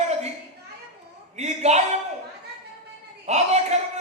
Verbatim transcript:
నీ గాయము బాధాకరమైనది.